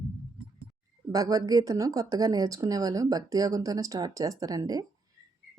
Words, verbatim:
భగవద్గీతను కొత్తగా నేర్చుకునే వాళ్ళు భక్తి యోగంతోనే స్టార్ట్ చేస్తారండి.